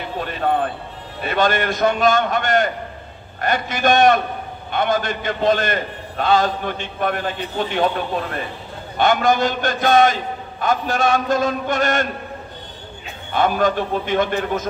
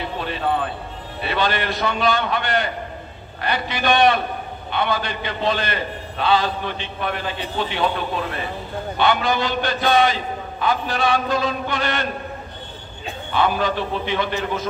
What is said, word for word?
করে নাই। এবারের সংগ্রাম হবে একটি দল আমাদেরকে বলে রাজনৈতিকভাবে নাকি প্রতিহত করবে। আমরা বলতে চাই আপনারা আন্দোলন করেন, আমরা তো প্রতিহতের ঘোষণা